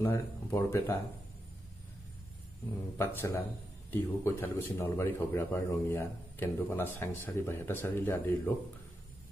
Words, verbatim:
বৰপেটা পাঠশালা টিহু কৈঠালকুছি নলবাৰী ঘগ্ৰাপাৰ ৰঙিয়া কেন্দুকনা চাংচাৰী বা হেটাচাৰিলে আদিৰ লোক